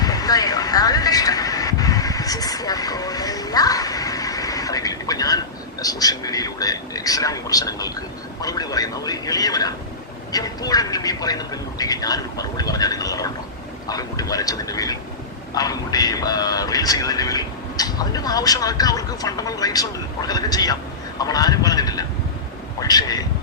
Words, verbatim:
എന്തോ അയാളുടെ ഇഷ്ടം. ഇപ്പൊ ഞാൻ സോഷ്യൽ മീഡിയയിലൂടെ ഇസ്ലാം വിമർശനങ്ങൾക്ക് മറുപടി പറയുന്ന ഒരു എളിയവനാണ്. എപ്പോഴെങ്കിലും ഈ പറയുന്ന പെൺകുട്ടിക്ക് ഞാനൊരു മറുപടി പറഞ്ഞാൽ നിങ്ങൾ കാണുന്നുണ്ടോ? ആ പെൺകുട്ടി വരച്ചതിന്റെ പേരിൽ, ആ പെൺകുട്ടി റീൽസ് ചെയ്തതിന്റെ പേരിൽ, അതിന്റെ ആവശ്യം അതൊക്കെ അവർക്ക് ഫണ്ടമെന്റൽ റൈറ്റ്സ് ഉണ്ട്, അവർക്ക് അതൊക്കെ ചെയ്യാം, നമ്മൾ ആരും പറഞ്ഞിട്ടില്ല. പക്ഷേ